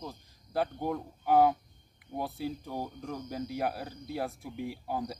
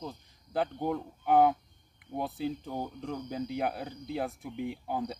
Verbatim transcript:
course, that goal uh, was seen to Ruben Diaz to be on the